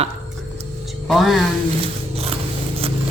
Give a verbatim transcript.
저는